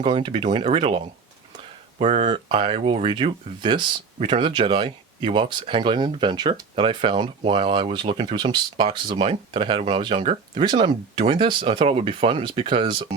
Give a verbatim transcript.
going to be doing a read-along where I will read you this Return of the Jedi Ewoks Handling Adventure that I found while I was looking through some boxes of mine that I had when I was younger. The reason I'm doing this, and I thought it would be fun, is because